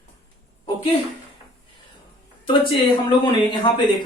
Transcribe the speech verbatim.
okay, तो बच्चे हम लोगों ने यहाँ पे देखा